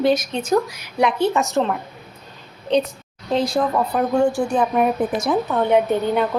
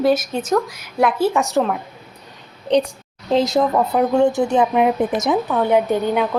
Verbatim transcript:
বেশ কিছু lucky customer. এইসব অফারগুলো যদি আপনারা পেতে চান তাহলে আর দেরি না করে